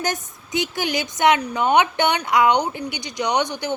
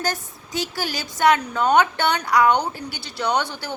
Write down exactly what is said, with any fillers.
the thick lips are not turned out, इनके जो jaws होते हैं वो